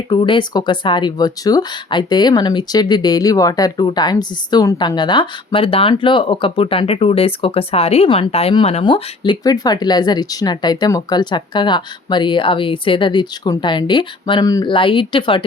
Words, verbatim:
Two డేస్కి ఒకసారి ఇవ్వచ్చు. అయితే మనం ఇచ్చేది డైలీ వాటర్ టూ టైమ్స్ ఇస్తూ ఉంటాం కదా, మరి దాంట్లో ఒక పూట అంటే టూ డేస్కి ఒకసారి వన్ టైం మనము లిక్విడ్ ఫర్టిలైజర్ ఇచ్చినట్టయితే మొక్కలు చక్కగా మరి అవి సేద తీర్చుకుంటాయండి. మనం లైట్ ఫర్టి